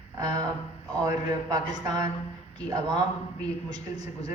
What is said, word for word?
और पाकिस्तान की आवाम भी एक मुश्किल से गुजर